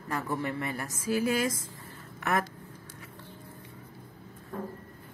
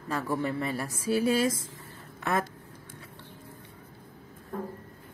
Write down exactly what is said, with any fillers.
na gumemela silis at